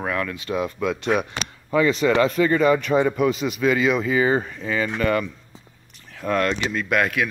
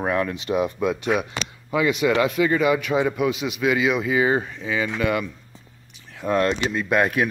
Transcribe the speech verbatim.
around and stuff. But uh, like I said, I figured I'd try to post this video here and um, uh, get me back in